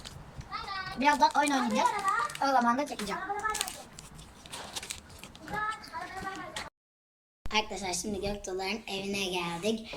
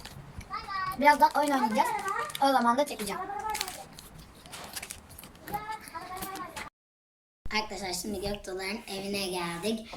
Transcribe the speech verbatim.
Birazdan oyun oynayacağız. O zaman da çekeceğim. Arkadaşlar şimdi Göktuğların evine geldik.